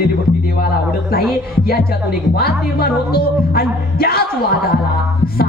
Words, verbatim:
भक्ती देवाला आवडत नाही, याच्यातून एक वाद निर्माण होतो आणि त्याच वादाला